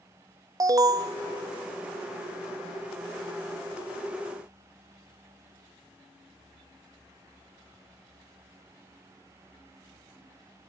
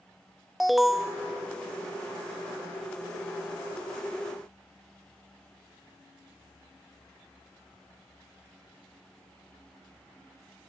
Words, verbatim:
(no speech)